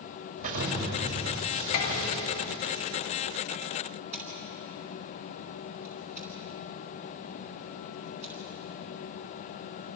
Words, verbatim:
(no speech)